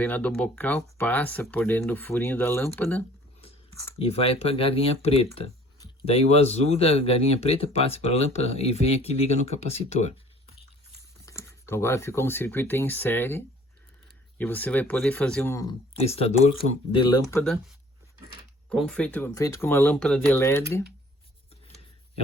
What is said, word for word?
Treinador bocal passa por dentro do furinho da lâmpada e vai para a galinha preta. Daí o azul da galinha preta passa para a lâmpada e vem aqui e liga no capacitor. Então agora ficou um circuito em série e você vai poder fazer um testador de lâmpada com, feito, feito com uma lâmpada de L E D.